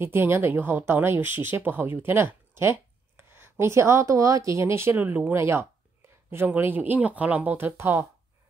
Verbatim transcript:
thì tiền nhắn được yêu hậu tàu này yêu xì xếp của hậu yêu thế này thế vì thế ở tôi chỉ hiện nay sẽ lù lù này giờ rong có lấy yêu ít nhọc họ làm bao thợ thò